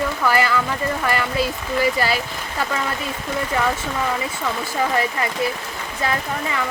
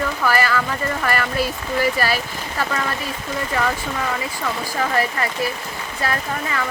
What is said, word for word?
হয়, আমাদেরও হয়, আমরা স্কুলে যাই, তারপর আমাদের স্কুলে যাওয়ার সময় অনেক সমস্যা হয়ে থাকে, যার কারণে